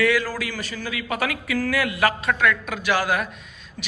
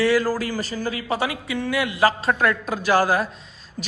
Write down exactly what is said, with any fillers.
ਬੇਲੋੜੀ ਮਸ਼ੀਨਰੀ, ਪਤਾ ਨਹੀਂ ਕਿੰਨੇ ਲੱਖ ਟਰੈਕਟਰ ਜ਼ਿਆਦਾ ਹੈ